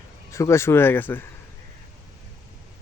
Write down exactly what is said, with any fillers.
শুকা শুরু হয়ে গেছে।